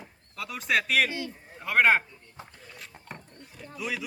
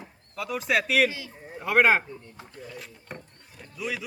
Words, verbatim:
কত উঠছে? তিন হবে না, দুই